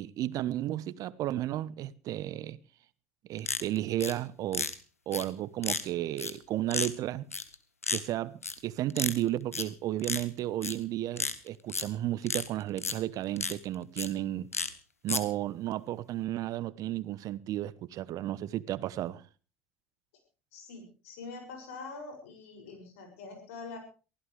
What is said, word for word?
y también música por lo menos este, este, ligera o, o algo como que con una letra que sea, que sea entendible, porque obviamente hoy en día escuchamos música con las letras decadentes que no tienen, no, no aportan nada, no tiene ningún sentido escucharlas. No sé si te ha pasado. Sí, sí me ha pasado y, y, o sea, tienes toda la